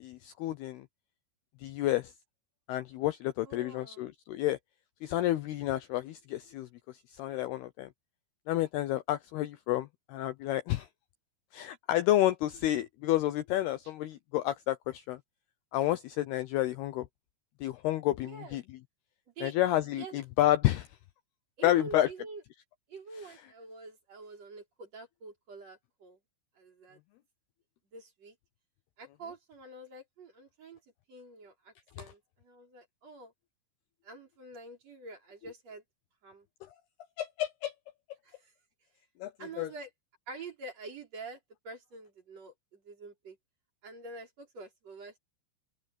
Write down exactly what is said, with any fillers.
he schooled in the U S and he watched a lot of television Oh. shows. So yeah, so he sounded really natural. He used to get sales because he sounded like one of them. How many times I've asked where are you from, and I'll be like, I don't want to say because there was a time that somebody got asked that question, and once he said Nigeria, they hung up. They hung up Yes. immediately. They Nigeria has a, a there's bad, very even bad even reputation. even when I was I was on the co- that cold caller call as that Mm-hmm. this week, I Mm-hmm. called someone. I was like, hmm, I'm trying to pin your accent, and I was like, oh, I'm from Nigeria. I just had Pam, Nothing and I was hurts. like, are you there? Are you there? The person did not didn't pick, and then I spoke to my supervisor.